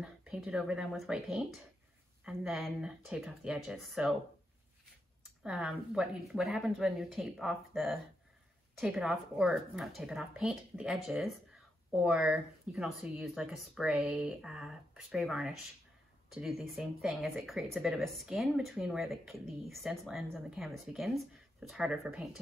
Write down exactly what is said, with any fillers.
painted over them with white paint and then taped off the edges. So um, what you, what happens when you tape off the, tape it off, or not tape it off, paint the edges, or you can also use like a spray, uh, spray varnish to do the same thing, as it creates a bit of a skin between where the, the stencil ends and the canvas begins. So it's harder for paint to